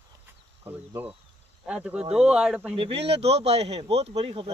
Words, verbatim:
दो दो हाड़ पाए, दो पाए हैं, बहुत बड़ी खबर।